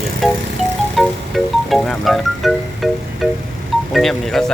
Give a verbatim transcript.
โอ้งามเลยโรงแรมนี่เขา